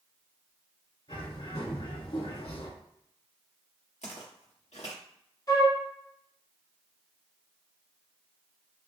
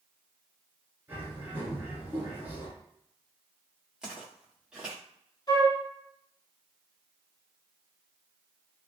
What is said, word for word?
(no speech)